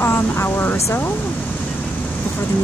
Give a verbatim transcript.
um, hour or so before the